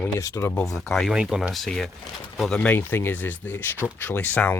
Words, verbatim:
when you're stood above the car, you ain't gonna see it. But the main thing is is that it's structurally sound.